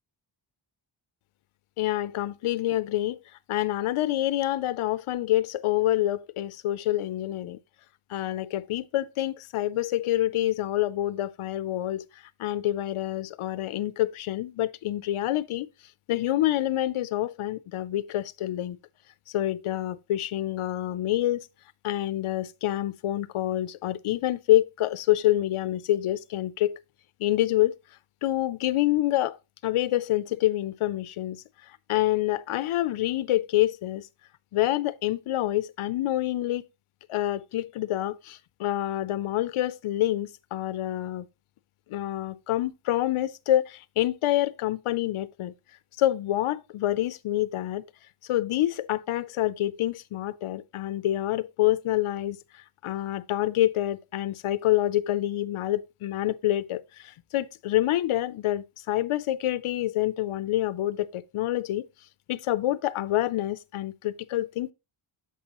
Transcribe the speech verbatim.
Yeah, I completely agree. And another area that often gets overlooked is social engineering. Uh, like a people think cybersecurity is all about the firewalls, antivirus, or uh, encryption, but in reality, the human element is often the weakest link. So it uh, phishing uh, mails and uh, scam phone calls or even fake uh, social media messages can trick individuals to giving uh, away the sensitive informations. And I have read cases where the employees unknowingly uh, clicked the uh, the malicious links or uh, uh, compromised entire company network. So what worries me that so these attacks are getting smarter and they are personalized, uh, targeted and psychologically mal- manipulative. So it's reminder that cybersecurity isn't only about the technology, it's about the awareness and critical thinking.